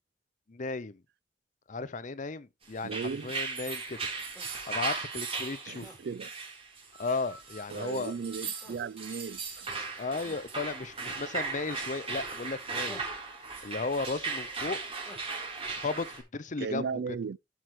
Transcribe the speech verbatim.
نايم. عارف يعني ايه نايم؟ يعني نايم حرفيا نايم كده. ابعت لك السكرين تشوف. كده اه يعني اه هو يقوم يعني نايم. ايوه طالع، مش مش مثلا مايل شويه، لا بقول لك نايم، اللي هو راسه من فوق خبط في الضرس اللي كأنها جنبه كده. نايم.